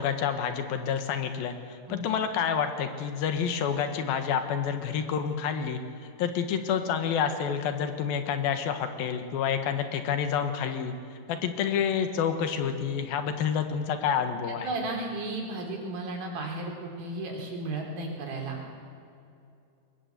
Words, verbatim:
शेवगाच्या भाजीबद्दल सांगितलं. पण तुम्हाला काय वाटतं, की जर ही शेवगाची भाजी आपण जर घरी करून खाल्ली, तर तिची चव चांगली असेल का जर तुम्ही एखाद्या अशा हॉटेल किंवा एखाद्या ठिकाणी जाऊन खाल्ली, तर तिथली चव कशी होती? ह्याबद्दलचा तुमचा काय अनुभव कसं आहे? आहे ना, ही भाजी तुम्हाला ना बाहेर कुठेही अशी मिळत नाही करायला.